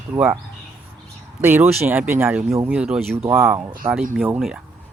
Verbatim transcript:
သူကတေလို့ရှိရင်အပညာတွေမြုံပြီးတော့ယူသွားအောင်ဒါလေးမြုံနေတာ